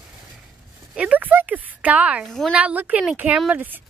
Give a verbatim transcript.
It looks like a star. When I look in the camera, the